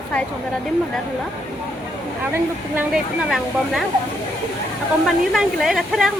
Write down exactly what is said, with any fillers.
Saya coba tadi mana dulu. Awalnya bukti nang deh itu nang bom lah. Kompani bang kira ya terang